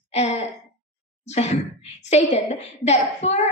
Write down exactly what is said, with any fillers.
uh, stated that for